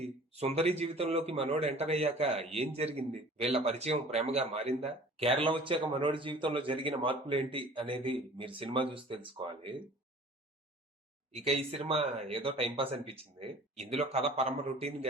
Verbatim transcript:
సుందరి జీవితంలోకి మనోడు ఎంటర్ అయ్యాక ఏం జరిగింది? వీళ్ల పరిచయం ప్రేమగా మారిందా? కేరళ వచ్చాక మనోడి జీవితంలో జరిగిన మార్పులేంటి అనేది మీరు సినిమా చూసి తెలుసుకోవాలి. ఇక ఈ సినిమా ఏదో టైంపాస్ అనిపించింది. ఇందులో కథ పరమ రొటీన్ గా